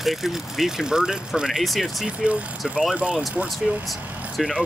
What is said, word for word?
They can be converted from an A C F T field to volleyball and sports fields to an